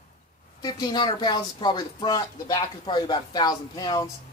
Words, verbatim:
fifteen hundred pounds is probably the front. The back is probably about a thousand pounds.